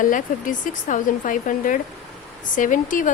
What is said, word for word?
one lakh fifty-six thousand five hundred seventy-one